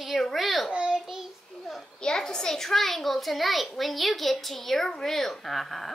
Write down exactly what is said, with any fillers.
Your room. You have to say triangle tonight when you get to your room. Uh-huh.